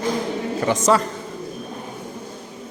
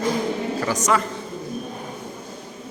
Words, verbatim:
Краса!